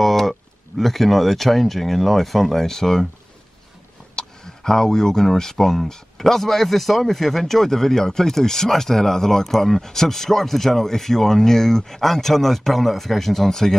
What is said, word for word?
are looking like they're changing in life, aren't they? So how are we all going to respond? That's about it for this time. If you have enjoyed the video, please do smash the hell out of the like button, subscribe to the channel if you are new, and turn those bell notifications on so you get